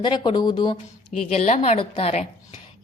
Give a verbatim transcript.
ತೊಂದರೆ ಕೊಡುವುದು ಹೀಗೆಲ್ಲ ಮಾಡುತ್ತಾರೆ.